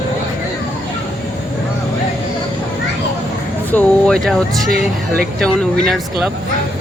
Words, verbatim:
So এটা হচ্ছে lake town winners club.